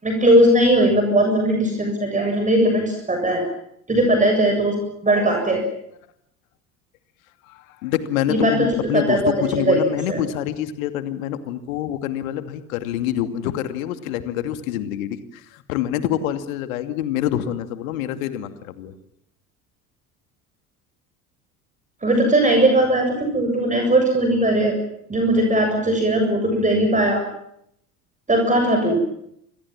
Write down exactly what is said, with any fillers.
मैं क्लोज नहीं हुई, मैं बहुत मतलब डिस्टेंस में थे, मुझे मेरी लिमिट्स पता है। तुझे पता है तेरे दोस्त भड़काते हैं। देख मैंने ये तो बात तो तुझे अपने पता है दोस्तों को बहुत कुछ अच्छे नहीं बोला, तरीके मैंने से। कुछ सारी चीज क्लियर करनी, मैंने उनको वो करने वाला भाई कर लेंगी, जो जो कर रही है वो उसकी लाइफ में कर रही है, उसकी जिंदगी ठीक है। पर मैंने तो को कॉलेज से लगाया क्योंकि मेरे दोस्तों ने ऐसा बोला, मेरा तो ये दिमाग खराब हुआ। अगर तुझसे नहीं देखा पाया तो तू तूने एफर्ट्स क्यों नहीं करे? जो मुझे प्यार तुझसे शेयर फोटो तू दे नहीं पाया, तब कहाँ था तू?